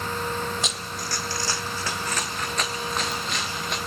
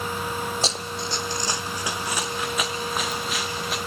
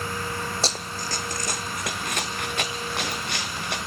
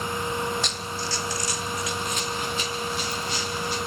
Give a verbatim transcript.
(no speech)